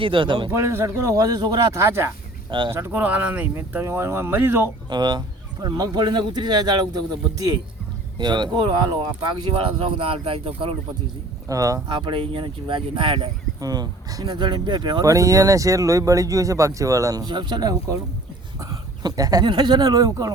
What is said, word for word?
કીધો તમે મગફળીનો સટકોરો હોજે છોકરા થાચા સટકોરો હાલા નહીં મેં તમે મરી દો પણ મગફળીને ઉતરી જાય જાળે ઉતર ઉતર બધી સટકોરો હાલો આ પાકસી વાળા શોખ ના હાલતા તો કરોડપતિ છે આપણે અહીંયા વાજે ના હેડાય એને જણે બે પે પણ એને શેર લોહી બળી ગયું છે પાકસી વાળાનું સબ છે ને હું કરું એને છે ને લોહી હું કરું